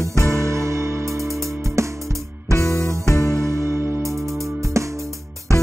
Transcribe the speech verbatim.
(no speech)